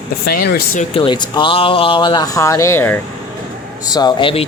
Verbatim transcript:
the fan recirculates all, all of the hot air. So every